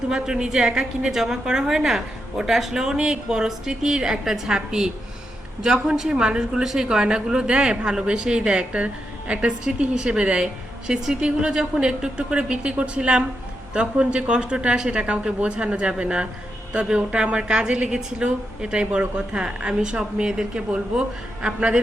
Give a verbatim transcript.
শুধুমাত্র নিজে একা কিনে জমা করা হয় না, ওটা আসলে অনেক বড় স্মৃতির একটা ঝাঁপি। যখন সেই মানুষগুলো সেই গয়নাগুলো দেয়, ভালোবেসেই দেয়, একটা একটা স্মৃতি হিসেবে দেয়। সেই স্মৃতিগুলো যখন একটু একটু করে বিক্রি করছিলাম, তখন যে কষ্টটা সেটা কাউকে বোঝানো যাবে না। তবে ওটা আমার কাজে লেগেছিল, এটাই বড় কথা। আমি সব মেয়েদেরকে বলবো, আপনাদের